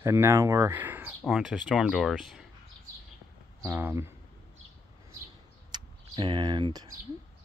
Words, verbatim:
And now we're on to storm doors. Um, and